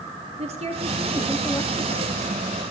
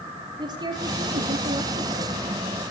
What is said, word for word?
You're scared to change into what?